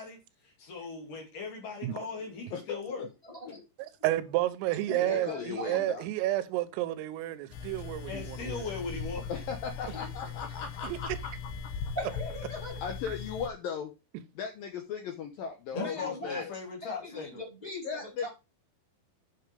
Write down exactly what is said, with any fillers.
So when everybody called him, he could still work. Hey, boss man, he asked, he asked, he asked what color they wear, and still wear what and he still wear what he wants. I tell you what though, that nigga singing some top though. That's my favorite top singer.